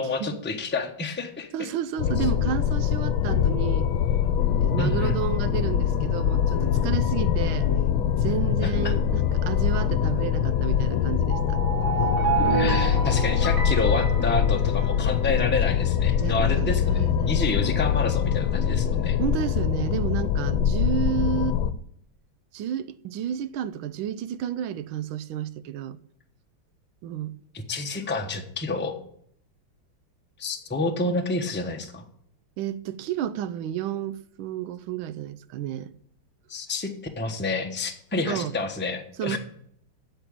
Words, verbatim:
もうちょっと行きたい。そうそうそうそう。でも乾燥し終わった後にマグロ丼が出るんですけど、もうちょっと疲れすぎて全然なんか味わって食べれなかったみたいな感じでした。確かにひゃっキロ終わった後とかも考えられないですね。あれですかね、にじゅうよじかんマラソンみたいな感じですもんね。本当ですよね。でもなんかじゅう、じゅう、じゅうじかんとかじゅういちじかんぐらいで完走してましたけど、うん、いちじかんじゅっキロ、相当なペースじゃないですか。えーっと、キロ多分よんぷん、ごふんぐらいじゃないですかね。走ってますね。しっかり走ってそますね。う、そう、